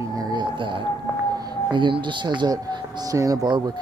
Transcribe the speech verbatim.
area at that. And again, it just has that Santa Barbara